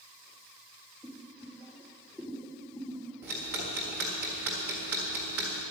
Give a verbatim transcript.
(no speech)